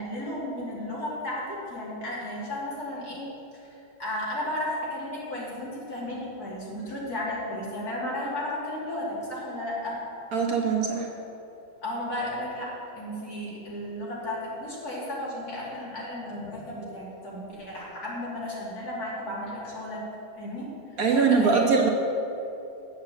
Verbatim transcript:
يقللوا من اللغة بتاعتِك، يعني أ يعني عشان مثلًا إيه، آآ أنا باعرف أكلمِك كويس وأنتِ بتفهميني كويس وبتردي عليَّ كويس، يعني أنا معناها باعرف أتكلم لغتِك صح والّا لأ؟ آه طبعًا صح. هُم بقى يقولوا لك لأ، أنتِ اللغة بتاعتِك مش كويسة فعشان كده إحنا هنقلل من المرتب بتاعِك، طب يا عم ما أنا شغالة معاك وباعمل لك شغلك، فاهمني؟ أيوه فأنت أنا باقضّي الغ